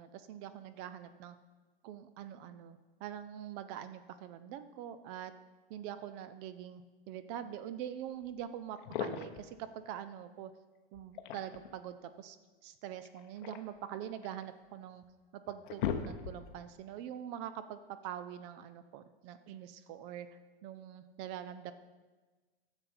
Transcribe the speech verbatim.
Tas hindi ako naghahanap ng kung ano-ano. Parang magaan yung pakiramdam ko at hindi ako nagiging iritable o hindi yung hindi ako mapakali kasi kapagka ano ko, yung talagang pagod tapos stress ganyan, hindi ako mapakali naghahanap ako ng mapagtutuunan ko ng pansin o yung makakapagpapawi ng ano ko, ng inis ko or nung nararamdam